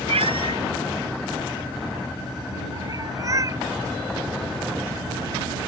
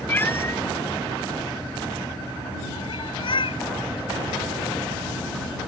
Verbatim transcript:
(no speech)